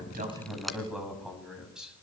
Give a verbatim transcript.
Dealt in another blow upon the ribs.